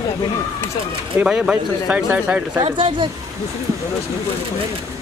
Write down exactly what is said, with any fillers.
भाई भाई side side side side